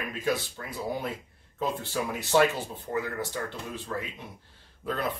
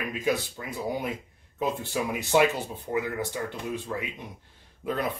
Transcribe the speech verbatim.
because springs will only go through so many cycles before they're going to start to lose rate, and they're going to